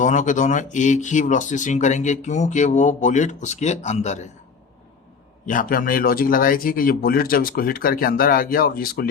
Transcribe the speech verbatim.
दोनों के दोनों एक ही वेलोसिटी स्विंग करेंगे क्योंकि वो बुलेट उसके अंदर है। यहाँ पे हमने ये लॉजिक लगाई थी कि ये बुलेट जब इसको हिट करके अंदर आ गया और जिसको